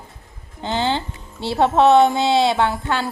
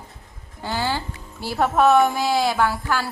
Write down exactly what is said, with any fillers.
ฮะมีพ่อพ่อแม่บางท่าน